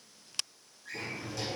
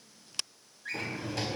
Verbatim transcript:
(no speech)